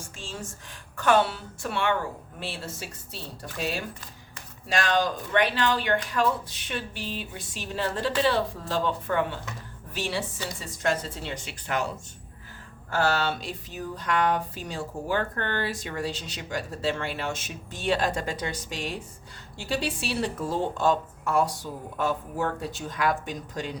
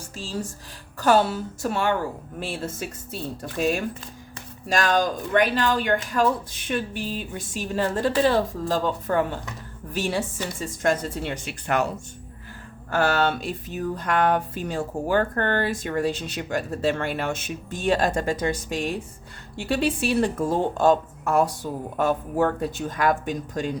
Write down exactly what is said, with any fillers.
themes come tomorrow, May the sixteenth, okay? Now, right now, your health should be receiving a little bit of love up from Venus since it's transiting your sixth house. Um, if you have female co-workers, your relationship with them right now should be at a better space. You could be seeing the glow up also of work that you have been putting